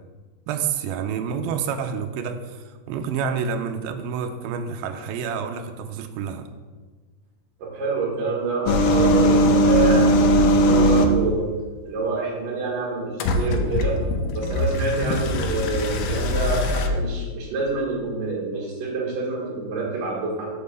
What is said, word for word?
بس يعني الموضوع سهل وكده. وممكن يعني لما نتقابل مرة كمان على الحقيقة أقول لك التفاصيل كلها. طب حلو الكلام ده. آه، انا برضو اللي هو احتمال يعني اعمل ماجستير وكده. بس انا سمعت يعني ان الكلام ده مش مش لازم أن يكون الماجستير ده مش لازم أن يكون مرتب على الدفعه.